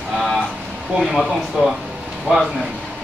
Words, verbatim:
Помним о том, что важным